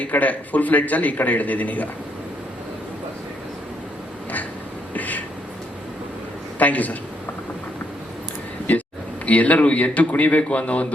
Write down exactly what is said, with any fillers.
ಈ ಕಡೆ full fledge ಅಲ್ಲಿ ಈ ಕಡೆ ಹಿಡಿದಿದ್ದೀನಿ ಈಗ. Thank you sir. ಎಲ್ಲರೂ ಎದ್ದು ಕುಣಿಬೇಕು ಅನ್ನೋ ಒಂದು